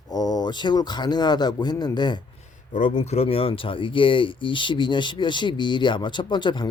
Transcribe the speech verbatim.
어, 채굴 가능하다고 했는데, 여러분 그러면 자 이게 이십이 년 십이월 십이일이 아마 첫 번째 방